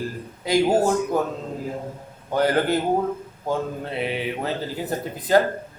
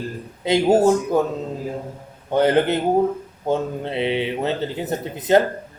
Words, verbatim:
Hey Google con, o lo que hay Google con eh, una inteligencia artificial